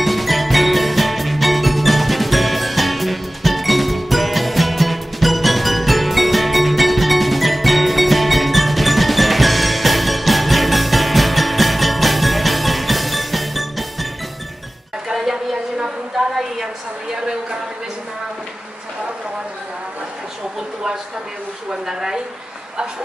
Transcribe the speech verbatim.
Encara hi havia gent apuntada i em sabria greu que arribessin a separar, però bueno, ja això puntuals també us ho hem d'agrair.